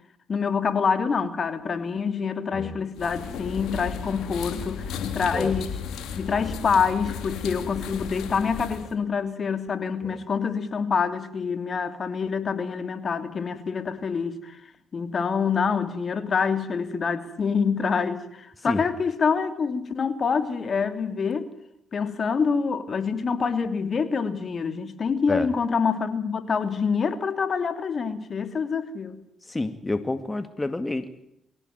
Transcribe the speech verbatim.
No meu vocabulário, não, cara. Para mim, o dinheiro traz felicidade, sim, traz conforto, traz, me traz paz, porque eu consigo deitar minha cabeça no travesseiro sabendo que minhas contas estão pagas, que minha família está bem alimentada, que minha filha está feliz. Então, não, o dinheiro traz felicidade, sim, traz. Só que a Sim. questão é que a gente não pode é, viver pensando, a gente não pode viver pelo dinheiro, a gente tem que É. encontrar uma forma de botar o dinheiro para trabalhar para gente. Esse é o desafio. Sim, eu concordo plenamente.